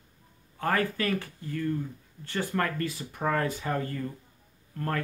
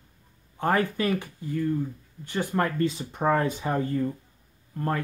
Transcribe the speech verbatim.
I think you just might be surprised how you might